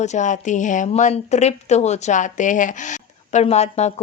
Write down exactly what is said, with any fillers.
हो जाती है, मन तृप्त हो जाते हैं। परमात्मा को